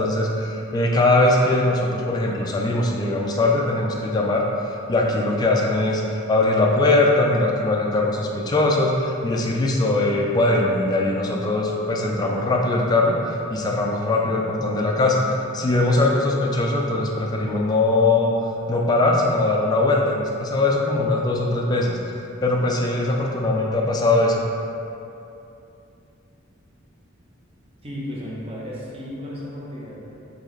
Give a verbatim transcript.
Entonces, eh, cada vez que nosotros, por ejemplo, salimos y llegamos tarde, tenemos que llamar y aquí lo que hacen es abrir la puerta, mirar que no haya carros sospechosos y decir, listo, eh, pueden. Y ahí nosotros pues entramos rápido el carro y cerramos rápido el portón de la casa. Si vemos algo sospechoso, entonces preferimos no, no parar, sino dar una vuelta. Nos ha pasado eso como unas dos o tres veces, pero pues sí, desafortunadamente ha pasado eso. Sí, pues a mis padres sí, con esa comodidad.